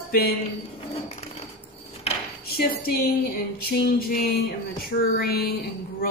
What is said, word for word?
been shifting and changing and maturing and growing.